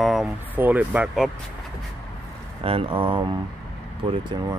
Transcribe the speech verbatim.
um fold it back up and um put it in one.